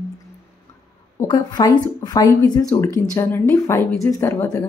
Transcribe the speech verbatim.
ఒక five five whistles ఉడికించానండి. Five whistles తర్వాత